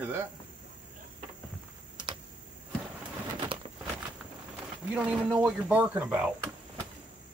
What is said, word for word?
Hear that? You don't even know what you're barking about.